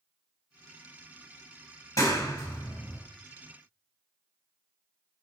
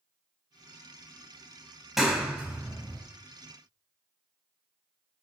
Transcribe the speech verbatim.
(no speech)